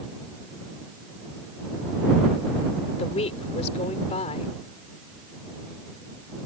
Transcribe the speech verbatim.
The week was going by.